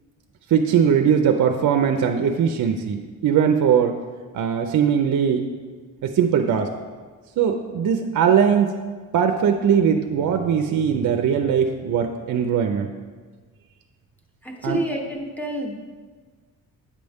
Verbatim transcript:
Switching reduces the performance and efficiency even for uh, seemingly a simple task. So this aligns perfectly with what we see in the real life work environment. Actually, And I can tell